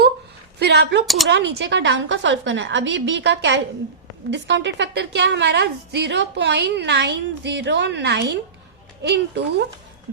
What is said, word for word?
फिर आप लोग पूरा नीचे का डाउन का सॉल्व करना है। अभी बी का क्या डिस्काउंटेड फैक्टर क्या है हमारा, zero point nine zero nine into